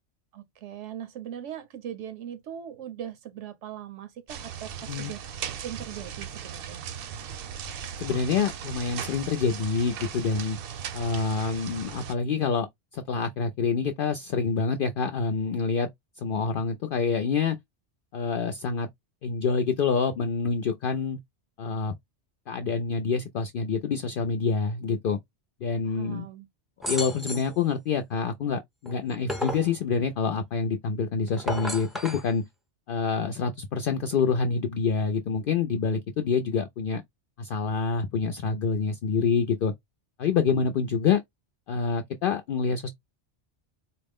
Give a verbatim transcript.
Oke. Nah, sebenarnya kejadian ini tuh udah seberapa lama sih, Kak? Atau pas Mmm. udah sering terjadi sebenarnya? Sebenarnya lumayan sering terjadi gitu dan, mmm, apalagi kalau setelah akhir-akhir ini kita sering banget ya, Kak, mmm, ngelihat semua orang itu kayaknya, eee, sangat enjoy gitu loh menunjukkan, eee, keadaannya dia, situasinya dia tuh di sosial media gitu. Dan Paham. ya walaupun sebenarnya aku ngerti ya, Kak, aku nggak nggak naif juga sih sebenarnya kalau apa yang ditampilkan di sosial media itu bukan, eee, seratus persen keseluruhan hidup dia gitu. Mungkin di balik itu dia juga punya masalah, punya struggle-nya sendiri gitu. Tapi bagaimanapun juga, eee, kita ngelihat sos